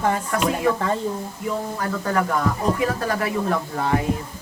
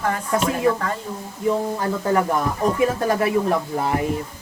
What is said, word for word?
Kasi yung, tayo. yung ano talaga, okay lang talaga yung love life.